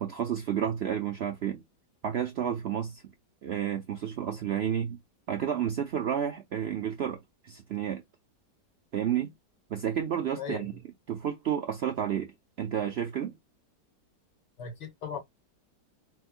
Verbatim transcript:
متخصص في جراحة القلب ومش عارف ايه. بعد كده اشتغل في مصر آه، في مستشفى القصر العيني. بعد كده قام مسافر رايح آه، انجلترا في الستينيات. فاهمني؟ بس اكيد برضه يا اسطى ايوه، يعني طفولته اثرت عليه، انت شايف كده؟ اكيد طبعا.